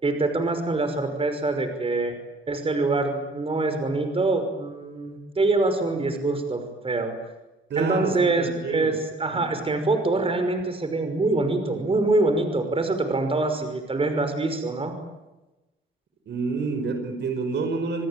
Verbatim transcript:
y te tomas con la sorpresa de que este lugar no es bonito, mm, te llevas un disgusto feo. Claro, sí, te Entonces, entiendo. pues, ajá, es que en foto realmente se ve muy bonito, muy, muy bonito. Por eso te preguntaba si tal vez lo has visto, ¿no? Mm, ya te entiendo. No, no, no lo he